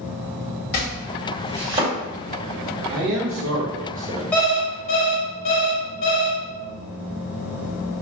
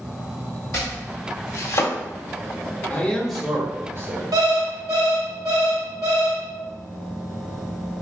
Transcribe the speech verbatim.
I am sorry, he said.